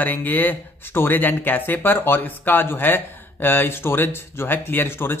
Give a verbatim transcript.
करेंगे storage and cache पर, और इसका जो है स्टोरेज जो है क्लियर स्टोरेज